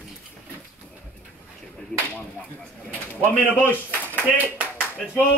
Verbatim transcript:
One minute, boys. Okay, let's go.